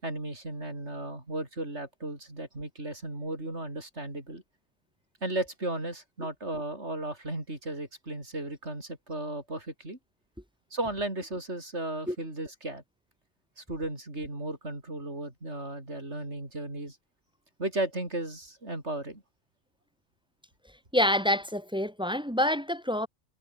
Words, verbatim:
animation and uh, virtual lab tools that make lesson more you know understandable. And let's be honest, not uh, all offline teachers explains every concept uh, perfectly, so online resources uh, fill this gap. Students gain more control over uh, their learning journeys, which I think is empowering. Yeah, that's a fair point. But the problem